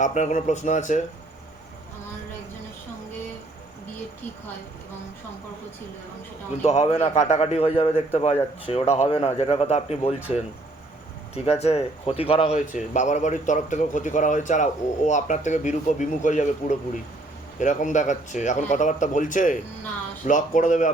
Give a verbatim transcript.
আপনার কোনো প্রশ্ন আছে? আমার একজনের সঙ্গে বিয়ে ঠিক হয় এবং সম্পর্ক ছিল এবং সেটা কিন্তু হবে না, কাটাকাটি হয়ে যাবে দেখতে পাওয়া যাচ্ছে। ওটা হবে না যেটার কথা আপনি বলছেন, ঠিক আছে? ক্ষতি করা হয়েছে, বাবার বাড়ির তরফ থেকেও ক্ষতি করা হয়েছে, আর ও আপনার থেকে বিরূপ বিমুখ হয়ে যাবে পুরোপুরি, এরকম দেখাচ্ছে। এখন কথাবার্তা বলছে, ব্লক করে দেবে।